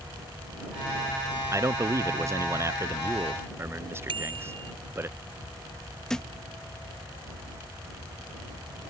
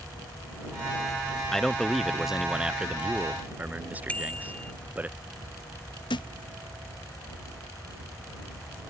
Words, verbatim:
I don't believe it was anyone after the mule, murmured Mister Jenks. But it...